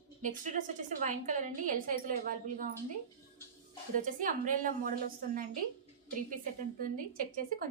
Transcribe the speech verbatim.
Next dress వచ్చేసి wine colour అండి, L సైజులో అవైలబుల్గా ఉంది. ఇది వచ్చేసి అంబ్రెల్లా మోడల్ వస్తుందండి, త్రీ పీస్ సెట్ ఉంటుంది. చెక్ చేసి